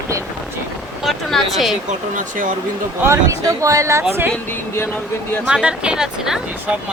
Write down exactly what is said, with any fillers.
cotton আছে, cotton আছে, Aurobindo boil আছে, অরবিন্দ বয়েল আছে, অরগেন্ডি ইন্ডিয়ান অরগেন্ডি আছে, মাদার কেল আছে না, সব